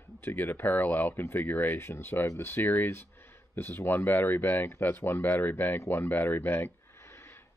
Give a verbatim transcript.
to get a parallel configuration. So I have the series. This is one battery bank, that's one battery bank, one battery bank.